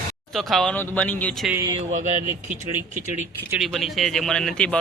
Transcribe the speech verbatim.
તો ખાવાનું તો બની ગયું છે વઘારેલી ખીચડી ખીચડી ખીચડી બની છે જે મને નથી ભાવતી